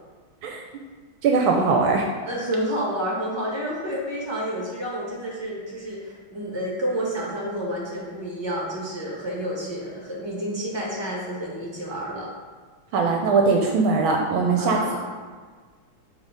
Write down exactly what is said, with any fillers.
这个好不好玩儿？呃，很好玩儿，很好，就是会非常有趣，让我真的是就是，嗯呃，跟我想象中的完全不一样，就是很有趣，很已经期待下一次和你一起玩儿了。好了，那我得出门儿了，我们下次。好好。